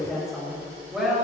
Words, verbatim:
Depends on, well,